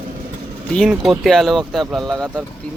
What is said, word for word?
तीन कोते आलं बघताय आपल्याला लगातार तीन